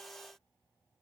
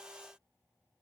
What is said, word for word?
(no speech)